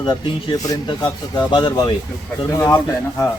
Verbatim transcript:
हजार तीनशे पर्यंत कापसाचा बाजारभाव आहे. तर मग आपल्या हा